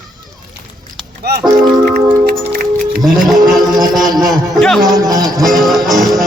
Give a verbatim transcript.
Na na na na na na na.